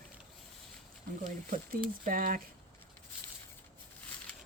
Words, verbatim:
I'm going to put these back